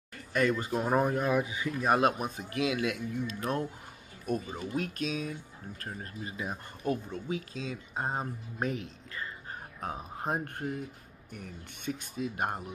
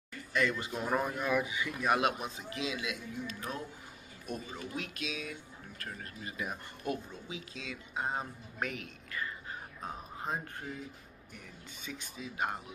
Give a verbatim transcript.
Hey, what's going on, y'all? Just hitting y'all up once again, letting you know over the weekend, let me turn this music down. Over the weekend, I made a hundred and sixty dollars